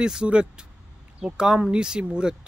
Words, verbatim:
सूरत वो काम नी सी मूरत।